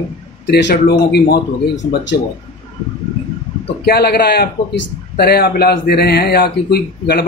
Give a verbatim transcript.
तिरसठ लोगों की मौत हो गई, उसमें बच्चे बहुत। तो क्या लग रहा है आपको, किस तरह आप इलाज दे रहे हैं या कि कोई गड़बड़